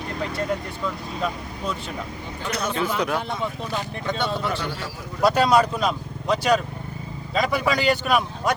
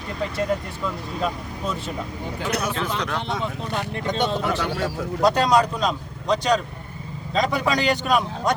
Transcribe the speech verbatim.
పై చర్యలు తీసుకోవాల్సిందిగా కోరుచున్నాం. బతుకమ్మ ఆడుకున్నాం, వచ్చారు. గణపతి పండుగ చేసుకున్నాం.